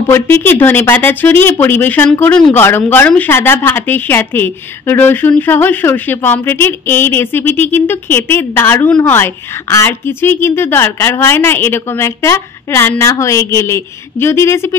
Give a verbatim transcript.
ওপর থেকে ধনেপাতা ছড়িয়ে পরিবেশন করুন গরম গরম সাদা ভাতের সাথে। রসুন সহ সর্ষে পমফ্রেটের এই রেসিপিটি কিন্তু খেতে দারুণ হয়, আর কিছুই কিন্তু দরকার হয় না এরকম একটা রান্না হয়ে গেলে। যদি রেসিপি